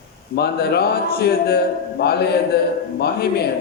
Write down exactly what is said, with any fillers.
මන්ද රාජ්‍යද බලයද මහිමයද